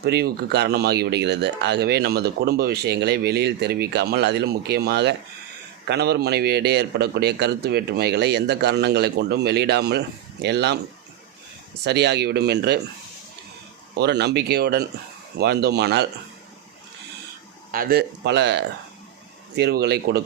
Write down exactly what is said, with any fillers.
பிரிவுக்கு காரணமாகி விடுகிறது. ஆகவே நமது குடும்ப விஷயங்களை வெளியில் தெரிவிக்காமல், அதிலும் முக்கியமாக கணவர் மனைவியிடையே ஏற்படக்கூடிய கருத்து வேற்றுமைகளை எந்த காரணங்களை கொண்டும் வெளியிடாமல் எல்லாம் சரியாகிவிடும் என்று ஒரு நம்பிக்கையுடன் வாழ்ந்தோமானால் அது பல தீர்வுகளை கொடுக்கும்.